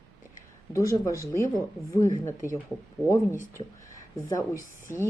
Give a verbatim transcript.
Дуже важливо вигнати його повністю за усі